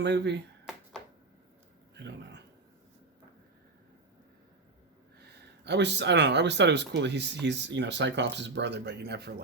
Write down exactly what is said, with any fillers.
movie? I don't know. I was I don't know. I always thought it was cool that he's he's you know Cyclops' brother, but you never like.